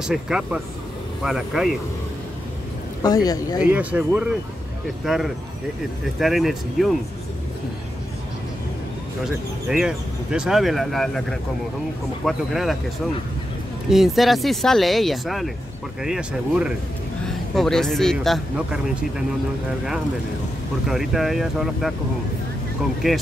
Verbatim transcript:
Se escapa para la calle. Ay, ay, ay. Ella se aburre estar, estar en el sillón. Entonces, ella, usted sabe, la, la, la, como, son como cuatro gradas que son. Y sin ser así sale ella. Sale, porque ella se aburre. Ay, pobrecita. Digo, no, Carmencita, no, no salgas, porque ahorita ella solo está con, con queso.